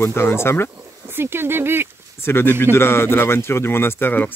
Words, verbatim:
Ensemble. C'est que le début. C'est le début de la de l'aventure du monastère. Alors